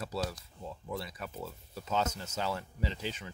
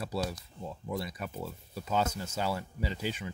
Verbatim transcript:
couple of, well, more than a couple of Vipassana silent meditation